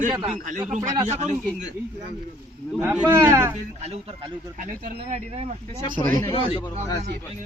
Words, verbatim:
खाली उतर खाली उतर खाली उतर